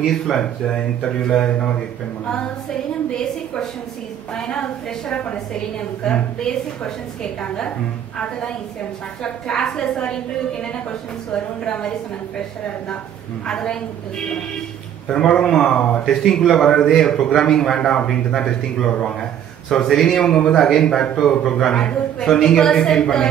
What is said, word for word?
इंटरव्यूல என்ன மாதிரி எக்ஸ்பிளைன் பண்ணுங்க செலினியம் பேசிக் क्वेश्चंस ஐனா ஃப்ரெஷரா பண்ண செலினியம்க்கு பேசிக் क्वेश्चंस கேட்டாங்க அதெல்லாம் ஈஸியா இருந்துச்சு एक्चुअली கிளாஸ்ல சார் இன்டர்வியூக்கு என்னென்ன क्वेश्चंस வரும்ன்ற மாதிரி சொன்னாங்க ஃப்ரெஷரா இருந்தா அதெல்லாம் பெரும்பாலும் டெஸ்டிங் குள்ள வரதே ப்ரோகிராமிங் வேண்டாம் அப்படினு தான் டெஸ்டிங் குள்ள வருவாங்க so செலினியம்ங்கும்போது again back to programming so நீங்க எப்படி ஃபீல் பண்ணீங்க